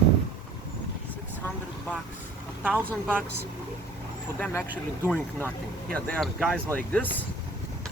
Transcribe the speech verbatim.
six hundred bucks, a thousand bucks for them actually doing nothing. Yeah, they are guys like this,